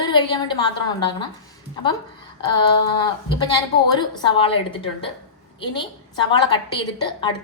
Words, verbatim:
ഒരു കഴിക്കാൻ വേണ്ടി മാത്രമാണ് ഉണ്ടാക്കണം. അപ്പം ഇപ്പം ഞാനിപ്പോൾ ഒരു സവാള എടുത്തിട്ടുണ്ട്. ഇനി സവാള കട്ട് ചെയ്തിട്ട് അടുത്ത